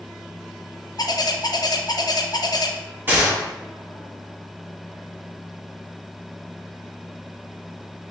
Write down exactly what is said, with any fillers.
(no speech)